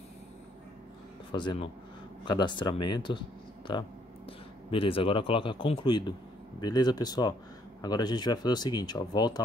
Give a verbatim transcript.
Tô fazendo o cadastramento, tá? Beleza, agora coloca concluído. Beleza, pessoal? Agora a gente vai fazer o seguinte, ó, volta